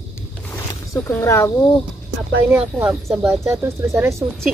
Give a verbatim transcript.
Sugeng Rawuh. Apa ini aku nggak bisa baca, terus tulisannya suci.